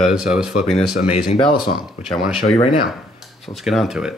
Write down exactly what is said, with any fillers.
because I was flipping this amazing ballad song, which I want to show you right now. So let's get on to it.